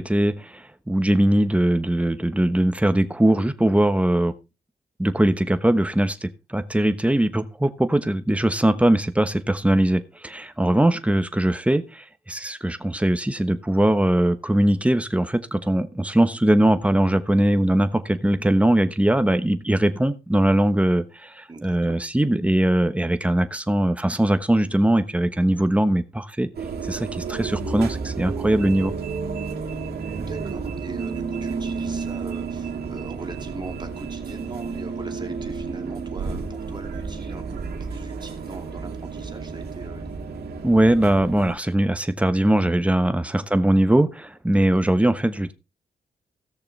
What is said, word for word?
T ou Gemini de de de de de me faire des cours juste pour voir, heu, de quoi il était capable et au final c'était pas terrible, terrible. Il pro pro propose des choses sympas, mais c'est pas assez personnalisé. En revanche, que ce que je fais et c'est ce que je conseille aussi, c'est de pouvoir, heu, communiquer parce qu'en fait, quand on on se lance soudainement à parler en japonais ou dans n'importe quelle quelle langue avec l'I A, bah, il il répond dans la langue, heu heu, cible et heu et avec un accent, enfin sans accent justement et puis avec un niveau de langue mais parfait. C'est ça qui est très surprenant, c'est que c'est incroyable le niveau. D'accord et heu, du coup tu utilises ça, heu heu, relativement pas quotidiennement, mais heu, voilà, ça a été finalement toi, pour toi l'outil un peu le plus utile dans dans l'apprentissage, ça a été, heu Ouais, bah, bon alors c'est venu assez tardivement, j'avais déjà un un certain bon niveau, mais aujourd'hui en fait je l'ut